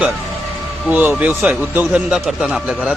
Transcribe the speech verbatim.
व्यवसाय उद्योगधंदा करताना आपल्या घरात